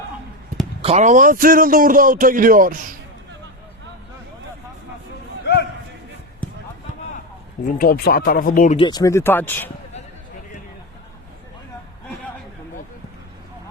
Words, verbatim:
Karaman sıyrıldı, burada out'a gidiyor. Uzun top sağ tarafa doğru geçmedi, taç.